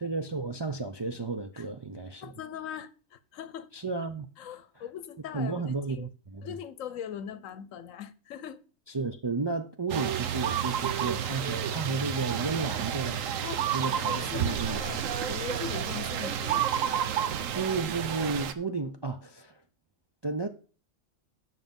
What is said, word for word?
这个是我上小学时候的歌，应该是。哦，真的吗？是啊，我不知道哎，我很多很多年就听我就前。听周杰伦的版本啊。是是，那屋里其实也是只有唱着唱着那个温岚的那个台词而已。和只有你相信的歌。对对对，屋顶啊，等等，